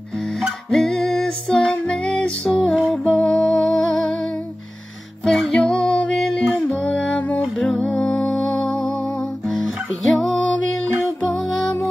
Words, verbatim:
Visa mig sårbar, för jag vill ju bara må bra. För jag